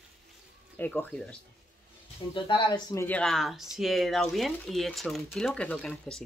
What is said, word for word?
he cogido esto. En total, a ver si me llega, si he dado bien y he hecho un kilo, que es lo que necesito.